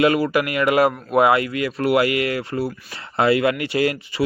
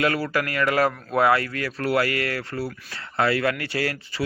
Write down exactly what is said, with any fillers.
పిల్లలు పుట్టని ఎడల ఐవీఎఫ్లు ఐఏఎఫ్లు ఇవన్నీ చేయించు